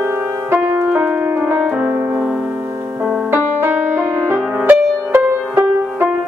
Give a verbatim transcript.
(no speech)